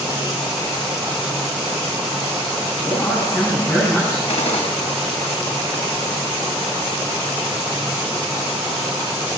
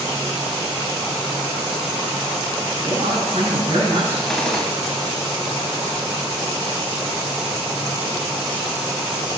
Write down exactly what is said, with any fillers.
Yeah, very nice.